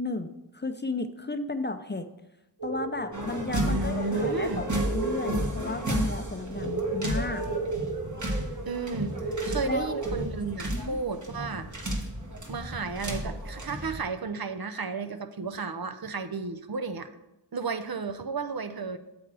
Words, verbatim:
หนึ่งคือคลินิกขึ้นเป็นดอกเห็ดเพราะว่าแบบมันยังมันก็จะขึ้นออกเรื่อยๆเพราะว่าความยาวของหนังมากอืมเคยได้ยินคนหนึ่งนะพูดว่ามาขายอะไรกับถ้าถ้าขายคนไทยนะขายอะไรเกี่ยวกับผิวขาวอ่ะคือขายดีเขาพูดอย่างเงี้ยรวยเธอเขาพูดว่ารวยเธอ